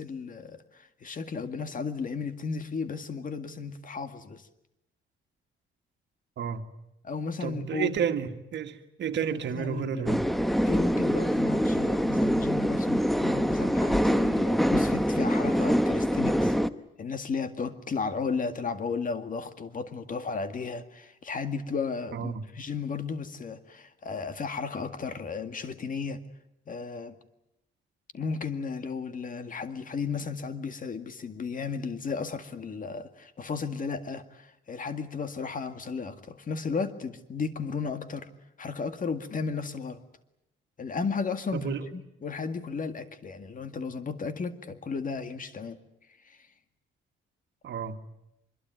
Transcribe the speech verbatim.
ال- الشكل او بنفس عدد الايام اللي بتنزل فيه، بس مجرد بس ان انت تحافظ بس. اه. او مثلا طب ايه جو تاني ايه, إيه تاني في بتعمله غير مثلا ال... في ممكن مثلا شركات شركه اسمها كروسفيت، فيها حركات كاليستينكس، الناس اللي هي بتقعد تطلع عقله تلعب عقله وضغط وبطن وتقف على ايديها. الحاجات دي بتبقى في اه. الجيم برضو، بس آه، فيها حركه اكتر، آه، مش روتينيه. آه، ممكن لو ال- الحديد الحديد مثلا ساعات بيس- بيس- بيعمل زي اثر في المفاصل ده، لا الحديد بتبقى الصراحه مسليه اكتر، في نفس الوقت بتديك مرونه اكتر، حركه اكتر، وبتعمل نفس الغرض. الاهم حاجه اصلا طب في وال... الجيم والحاجات دي كلها الاكل، يعني لو انت لو ظبطت اكلك كل ده هيمشي تمام. اه.